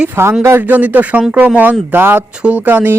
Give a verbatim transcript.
ফাঙ্গাসজনিত সংক্রমণ, দাঁত চুলকানি,